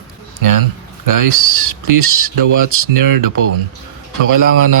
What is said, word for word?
Yan. Guys, please the watch near the phone. So, kailangan na